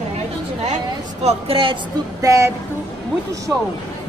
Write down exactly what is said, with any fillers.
crédito, né? Ó, crédito, débito, muito show.